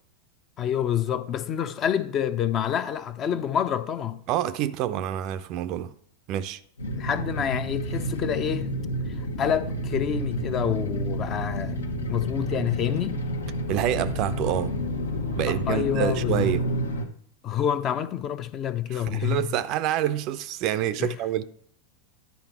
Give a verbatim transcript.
ايوه بالظبط، بس انت مش هتقلب ب- بمعلقه، لا هتقلب بمضرب طبعا. اه اكيد طبعا، انا عارف الموضوع ده. ماشي. لحد ما يعني ايه تحسه كده ايه، قلب كريمي كده وبقى مظبوط يعني، فاهمني؟ الهيئة بتاعته اه بقت آه، جامدة ايوه بالظبط. شوية. هو انت عملت مكرونه بشاميل قبل كده ولا لا ايه؟ بس انا عارف، مش بس يعني شكله عامل.